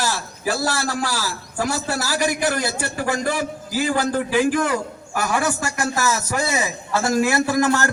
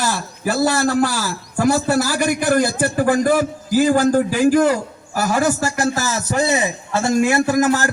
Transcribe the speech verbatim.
ಎಲ್ಲ ನಮ್ಮ ಸಮಸ್ತ ನಾಗರಿಕರು ಎಚ್ಚೆತ್ತುಕೊಂಡು ಈ ಒಂದು ಡೆಂಗ್ಯೂ ಹರಡಸ್ತಕ್ಕಂತ ಸೊಳ್ಳೆ ಅದನ್ನು ನಿಯಂತ್ರಣ ಮಾಡಿ